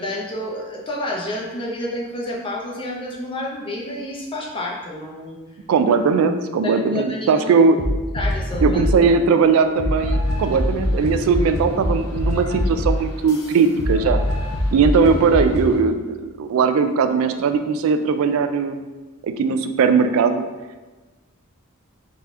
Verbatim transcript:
Portanto, toda a gente na vida tem que fazer pausas e às vezes mudar de vida e isso faz parte. Não, completamente, completamente. Sabes que eu, eu comecei a trabalhar também completamente. A minha saúde mental estava numa situação muito crítica já. E então eu parei, eu, eu larguei um bocado o mestrado e comecei a trabalhar aqui no supermercado.